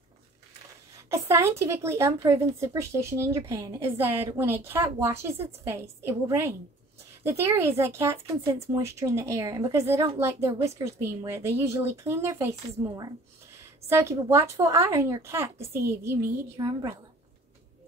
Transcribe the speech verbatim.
A scientifically unproven superstition in Japan is that when a cat washes its face, it will rain. The theory is that cats can sense moisture in the air, and because they don't like their whiskers being wet, they usually clean their faces more. So keep a watchful eye on your cat to see if you need your umbrella.